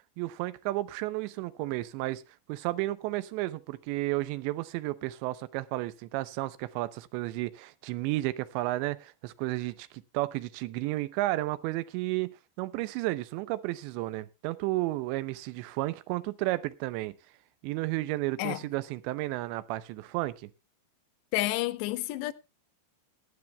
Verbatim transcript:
E o funk acabou puxando isso no começo, mas foi só bem no começo mesmo, porque hoje em dia você vê o pessoal só quer falar de ostentação, só quer falar dessas coisas de, de mídia, quer falar, né, das coisas de TikTok, de tigrinho, e cara, é uma coisa que não precisa disso, nunca precisou, né? Tanto o M C de funk quanto o trapper também. E no Rio de Janeiro tem É, sido assim também na, na parte do funk? tem, tem sido